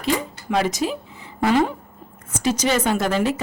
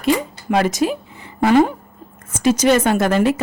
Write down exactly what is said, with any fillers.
కి మడిచి మనం స్టిచ్ వేసాం కదండి